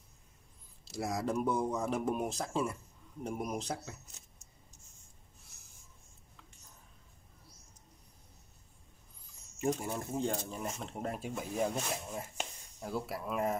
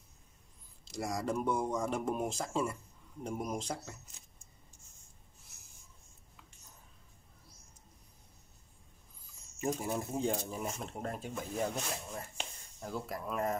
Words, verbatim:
là Dumbo Dumbo màu sắc như nè, Dumbo màu sắc này. Nước này nó cũng giờ nha nè, mình cũng đang chuẩn bị gốc cặn nè, gốc cặn